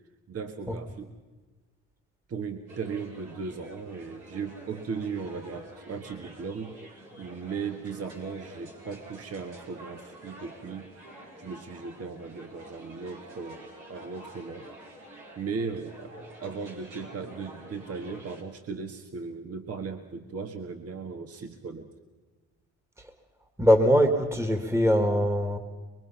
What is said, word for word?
d'infographie pour une période de deux ans. Et j'ai obtenu, on va dire, un petit diplôme, mais bizarrement, j'ai pas touché à l'infographie depuis. Je me suis jeté, on va dire, dans un autre, un autre monde. Mais euh, avant de, déta de détailler, pardon, je te laisse euh, me parler un peu de toi. J'aimerais bien aussi te connaître. Bah moi, écoute, j'ai fait un,